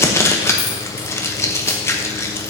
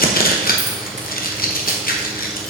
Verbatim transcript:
(no speech)